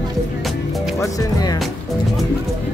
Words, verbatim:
What's in here?